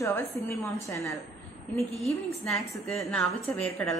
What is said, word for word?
to our single mom channel. இன்னைக்கு evening ஸ்நாக்ஸ்க்கு நான் அவிச்ச வேர்க்கடலை